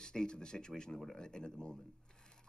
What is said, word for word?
state of the situation that we're in at the moment.